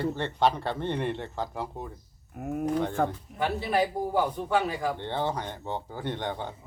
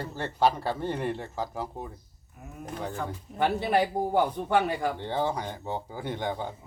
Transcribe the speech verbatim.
เลขฟันกับมีนี่เลขฟันสองคู่ดิครับฟันจังไหนปูเว้าสู่ฟังหน่อยครับเดี๋ยวให้บอกตัวนี้แล้วครับ